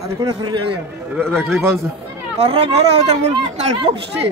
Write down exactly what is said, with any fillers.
هذا كله خرج عليهم. ذاك اللي فاز الربع راه تاع الفوق الشيء.